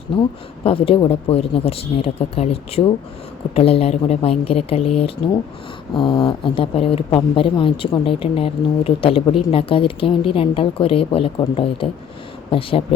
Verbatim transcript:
അപ്പോൾ അവരുടെ കൂടെ പോയിരുന്നു, കുറച്ച് നേരമൊക്കെ കളിച്ചു. കുട്ടികളെല്ലാവരും കൂടെ ഭയങ്കര കളിയായിരുന്നു. എന്താ പറയുക, ഒരു പമ്പരം വാങ്ങിച്ചു കൊണ്ടുപോയിട്ടുണ്ടായിരുന്നു. ഒരു തല്ലുപൊടി ഉണ്ടാക്കാതിരിക്കാൻ വേണ്ടി രണ്ടാൾക്കും ഒരേപോലെ കൊണ്ടുപോയത്. പക്ഷേ